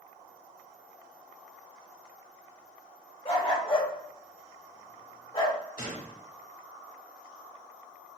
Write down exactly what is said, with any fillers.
(no speech)